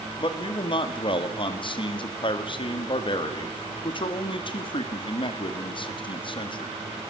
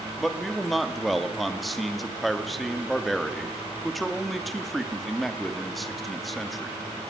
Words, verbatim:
But we will not dwell upon the scenes of piracy and barbarity, which are only too frequently met with in the sixteenth century.